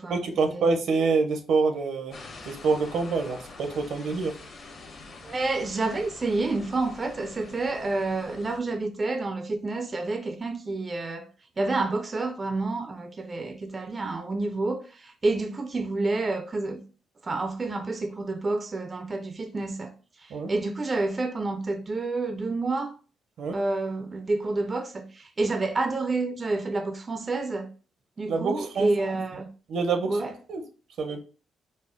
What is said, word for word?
Mais tu comptes pas essayer des sports de, des sports de combat, genre, c'est pas trop ton délire. Mais j'avais essayé une fois en fait, c'était euh, là où j'habitais dans le fitness, il y avait quelqu'un qui, euh, il y avait un boxeur vraiment euh, qui avait, qui était allé à un haut niveau et du coup qui voulait euh, prés- enfin, offrir un peu ses cours de boxe euh, dans le cadre du fitness. Ouais, Et du coup j'avais fait pendant peut-être deux, deux mois ouais. euh, des cours de boxe et j'avais adoré, j'avais fait de la boxe française du La boxe coup et française. euh, Il y a de la boxe ouais. française. Je savais.